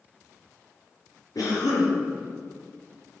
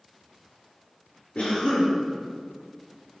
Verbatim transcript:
(no speech)